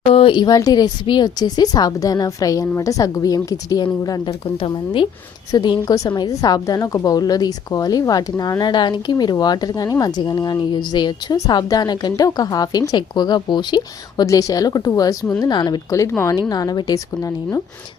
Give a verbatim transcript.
So ఇవాల్టి recipe వచ్చేసి sabudana fry అనమాట. సగ్గుబియ్యం కిచిడి అని కూడా అంటారు కొంతమంది. సో దీనికోసం అయితే సాబుదానా ఒక బౌల్లో తీసుకోవాలి. వాటి నానడానికి మీరు వాటర్ కానీ మజ్జిగని కానీ యూజ్ చేయొచ్చు. సాబుదానా కంటే ఒక హాఫ్ ఇంచ్ ఎక్కువగా పోసి వదిలేసేయాలి. ఒక టూ అవర్స్ ముందు నానబెట్టుకోవాలి. ఇది మార్నింగ్ నానబెట్టేసుకున్నాను నేను.